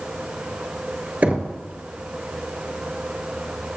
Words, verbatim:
(no speech)